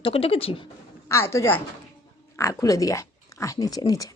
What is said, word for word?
তোকে ডেকেছি আয় তো যাই আয় খুলে দিয়ে আয় আয় নিচে নিচে